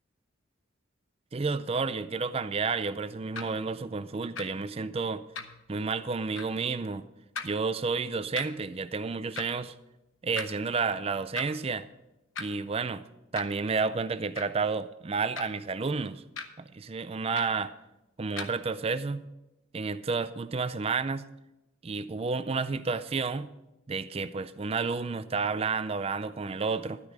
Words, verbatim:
Sí, doctor, yo quiero cambiar, yo por eso mismo vengo a su consulta, yo me siento muy mal conmigo mismo. Yo soy docente, ya tengo muchos años eh, haciendo la, la docencia y bueno, también me he dado cuenta que he tratado mal a mis alumnos. Hice una, como un retroceso en estas últimas semanas y hubo una situación de que pues un alumno estaba hablando, hablando con el otro.